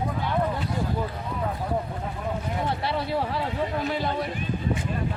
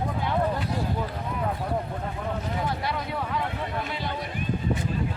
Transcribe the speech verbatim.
તારો જેવો સારો છોકરો મેળા હોય